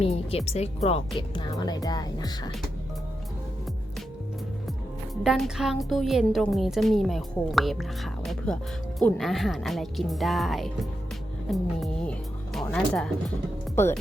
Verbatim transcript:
มีเก็บไส้กรอกเก็บน้ำอะไรได้นะคะด้านข้างตู้เย็นตรงนี้จะมีไมโครเวฟนะคะไว้เผื่ออุ่นอาหารอะไรกินได้อันนี้อ๋อน่าจะเปิด